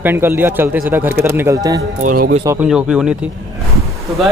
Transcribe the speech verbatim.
Spend कर लिया, चलते सीधा घर की तरफ निकलते हैं और हो गई शॉपिंग जो भी होनी थी। तो